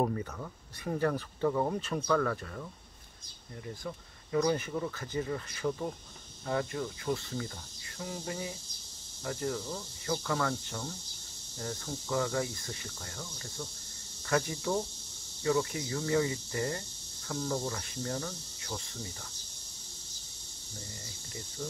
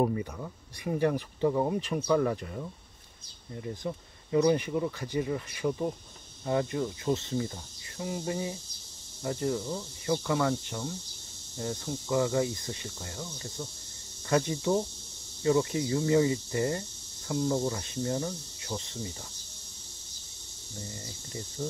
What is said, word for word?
옵니다. 생장 속도가 엄청 빨라져요. 그래서 이런 식으로 가지를 하셔도 아주 좋습니다. 충분히 아주 효과 만점 성과가 있으실 거예요. 그래서 가지도 이렇게 유명일 때 삽목을 하시면 좋습니다. 네, 그래서